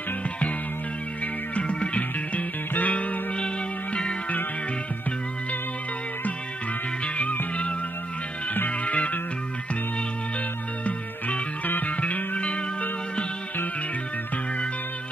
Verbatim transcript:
(no speech)